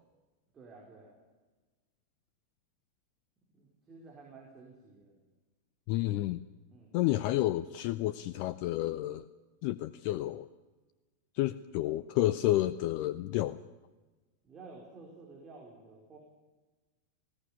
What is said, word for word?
对啊，对啊，其实还蛮神奇的。嗯嗯，嗯，那你还有吃过其他的日本比较有就是有特色的料理？比较有特色的料理的话，